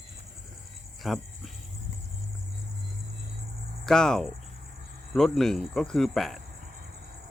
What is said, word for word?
ครับเก้าลดหนึ่งก็คือแปด